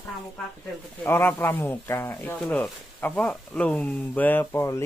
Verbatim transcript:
pramuka gedel-gedel. Ora pramuka, iku lho, apa lomba poli